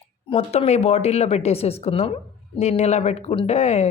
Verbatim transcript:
మొత్తం ఈ బాటిల్లో పెట్టేసేసుకుందాం. దీన్ని ఇలా పెట్టుకుంటే